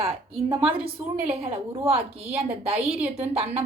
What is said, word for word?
இந்த மாதிரி சூழ்நிலைகளை உருவாக்கி அந்த தைரியத்தையும் தன்னை